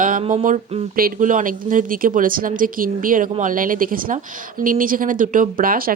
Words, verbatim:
মোমোর প্লেটগুলো অনেকদিন ধরে দিকে বলেছিলাম যে কিনবি, এরকম অনলাইনে দেখেছিলাম। নিয়ে নিয়েছি এখানে দুটো ব্রাশ,